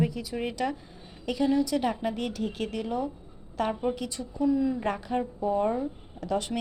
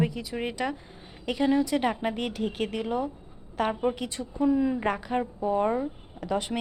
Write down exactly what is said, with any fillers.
খিচুড়িটা এখানে হচ্ছে ঢাকনা দিয়ে ঢেকে দিল। তারপর কিছুক্ষণ রাখার পর দশ মিনিট